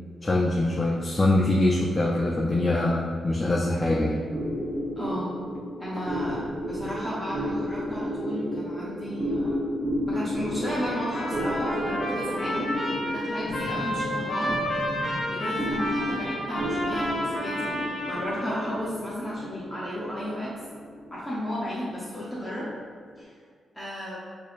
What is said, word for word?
challenging شوية، خصوصًا إن في جيش وبتاع وكده، فالدنيا مش ألذ حاجة يعني. اه، انا بصراحة بعد ما اتخرجت على طول كان عندي ما كانش ما كنتش لاقيه بقى الموقع بصراحة، فجربت كذا حاجة، بدأت حاجات كتير قوي مش شبه بعض، لدرجة ان انا حتى بعدت عن شوية عن الحاسبات. يعني قررت اروح ابص مثلا عشان يبقى على يو اي يو اكس، عارفة ان هو بعيد بس قلت اجرب. آه